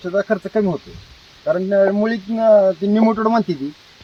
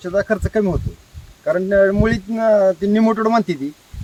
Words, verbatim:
त्याचा खर्च कमी होतो कारण मुळीत ती निमोटोड म्हणते ती